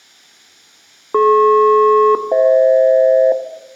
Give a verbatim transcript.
(no speech)